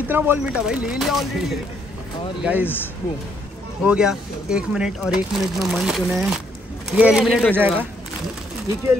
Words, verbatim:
कितना बॉल मिटा भाई, ले लिया ऑलरेडी। गाइस हो गया एक मिनट, और एक मिनट में मन चुने ये एलिमिनेट हो जाएगा।